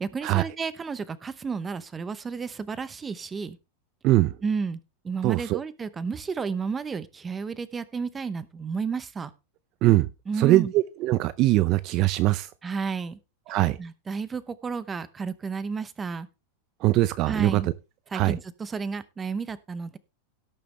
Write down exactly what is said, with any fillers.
逆にそれはい。で彼女が勝つのなら、それはそれで素晴らしいし、うん。うん、今までそうそう。通りというか、むしろ今までより気合を入れてやってみたいなと思いました。うん。それでうん。なんかいいような気がします。はい。はい。あ、だいぶ心が軽くなりました。ほんとですか？はい。良かった。最近はい。ずっとそれが悩みだったので。